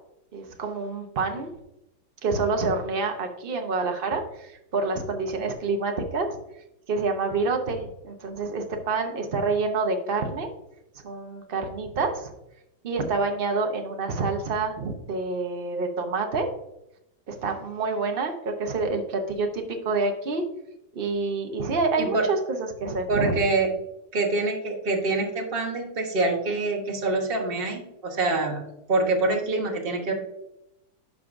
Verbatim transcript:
Es como un pan que solo se hornea aquí en Guadalajara por las condiciones climáticas, que se llama virote. Entonces este pan está relleno de carne, son carnitas, y está bañado en una salsa de, de tomate. Está muy buena, creo que es el, el platillo típico de aquí. Y, y sí, hay, hay por, muchas cosas que hacer. Porque, ¿qué tiene, que, que tiene este pan de especial que, que solo se hornea ahí? O sea, ¿por qué por el clima que tiene que ver?